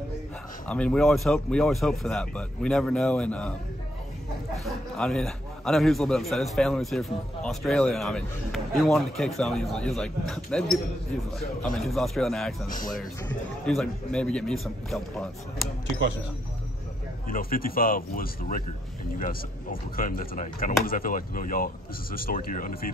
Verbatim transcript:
I mean, we always hope we always hope for that, but we never know. And uh, I mean, I know he was a little bit upset. His family was here from Australia, and I mean, he wanted to kick some. He was like, he was like, maybe get, he was like I mean, his Australian accent is hilarious. He was like, maybe get me some couple punts. Two questions. You know, fifty-five was the record, and you guys overcame that tonight. Kind of, what does that feel like to know y'all? This is a historic year, undefeated.